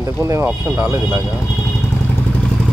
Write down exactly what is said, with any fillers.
ఇంతకుముందు ఏమో ఆప్షన్ రాలేదు ఇలాగా.